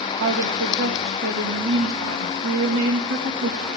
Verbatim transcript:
How the project will remain perfectly